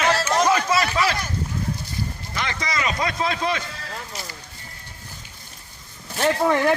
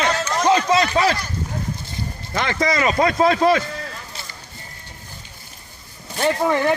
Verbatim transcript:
Chodź, chodź, chodź! Tak, Tero, chodź, chodź, chodź!